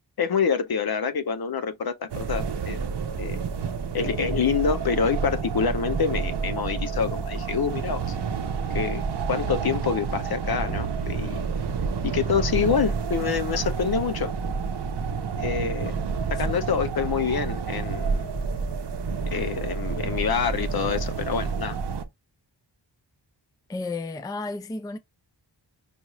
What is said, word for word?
Es muy divertido, la verdad que cuando uno recuerda estas cosas es, eh, es, es lindo, pero hoy particularmente me, me movilizó, como dije, uh, mirá vos, que cuánto tiempo que pasé acá, ¿no? Y, y que todo sigue igual, y me, me sorprendió mucho. Eh, sacando esto, hoy estoy muy bien en, eh, en, en mi barrio y todo eso, pero bueno, nada. Eh, ay, sí, con